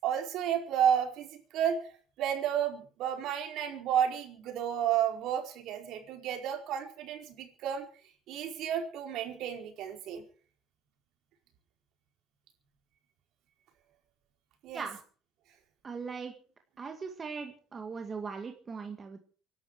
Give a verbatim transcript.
also a uh, physical when the b- mind and body grow, uh, works, we can say together, confidence become easier to maintain, we can say. Yeah, Yes. uh, like as you said, uh, was a valid point, I would